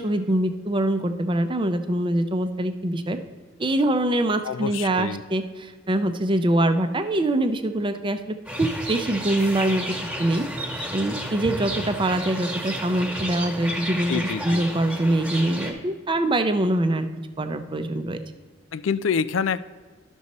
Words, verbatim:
শহীদ মৃত্যুবরণ করতে পারাটা আমার কাছে মনে হয় যে চমৎকার একটি বিষয়। এই ধরনের মাঝখানে যে অবশ্যই। আসছে আ হচ্ছে যে জোয়ার ভাটা এই ধরনের বিষয়গুলোকে আসলে খুব বেশি গণবার মতো কিছু নেই। উম নিজের যতটা পারা যায়, যতটা সামর্থ্য দেওয়া যায় জি, জীবনটাকে জি, জি। সুন্দর করার জন্য এগিয়ে নিয়ে যাওয়া। কিন্তু তার বাইরে মনে হয় না আর কিছু করার প্রয়োজন রয়েছে। কিন্তু এখানে